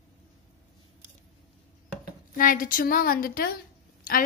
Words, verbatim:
நான் இது சும்மா வந்துட்டு